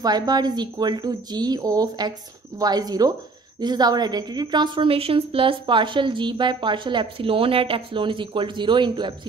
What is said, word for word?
y bar is equal to g of x y zero. This is our identity transformations plus partial g by partial epsilon at epsilon is equal to zero into epsilon